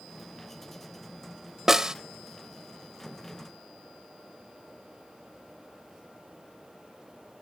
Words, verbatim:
(no speech)